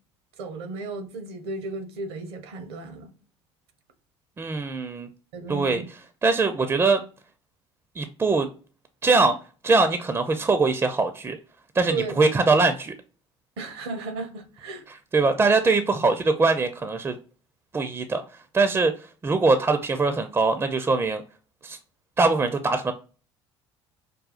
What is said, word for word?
走了，没有自己对这个剧的一些判断了，嗯，觉得呢？对。但是我觉得一部这样这样，你可能会错过一些好剧，但是你不对，会看到烂剧，对吧？大家对一部好剧的观点可能是不一的，但是如果它的评分很高，那就说明大部分人都达成了